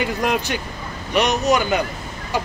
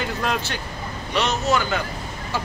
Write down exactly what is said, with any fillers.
Niggas love chicken, love watermelon.